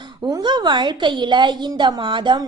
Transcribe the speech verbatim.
உங்க வாழ்க்கையில இந்த மாதம்